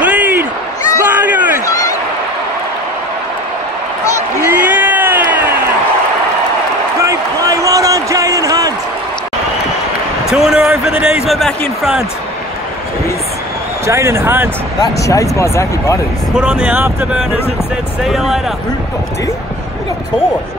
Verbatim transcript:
Lead! Spargo! Yeah! Great play. Well done, Jaden Hunt. Two in a row for the D's. We're back in front. Jeez. Jaden Hunt. That chase by Zachy Butters. Put on the afterburners and said, see you later. Who got, did he? He got caught.